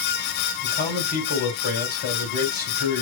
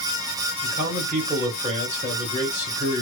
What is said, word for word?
The common people of France have a great superior